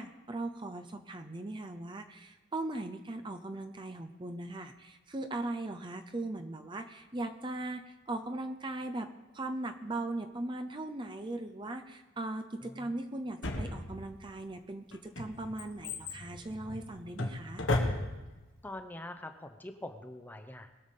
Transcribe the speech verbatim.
เราขอสอบถามได้ไหมคะว่าเป้าหมายในการออกกำลังกายของคุณน่ะค่ะคืออะไรเหรอคะคือเหมือนแบบว่าอยากจะออกกำลังกายแบบความหนักเบาเนี่ยประมาณเท่าไหนหรือว่าอ่ากิจกรรมที่คุณอยากจะไปออกกำลังกายเนี่ยเป็นกิจกรรมประมาณไหนเหรอคะช่วยเล่าให้ฟังได้ไหมคะตอนเนี้ยครับผมที่ผมดูไว้อะ